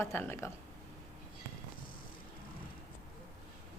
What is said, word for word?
Vatanla kal.